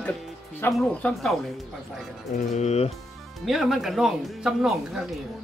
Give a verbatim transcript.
ซ้ำลูกซ้ำเต้าเลยปลาใส่กันเออเมียมันกับน้องซ้ำน้องแค่นี้